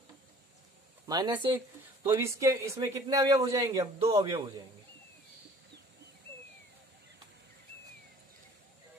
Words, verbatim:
Minus एक, तो इसके इसमें कितने अवयव हो जाएंगे? अब दो अवयव हो जाएंगे।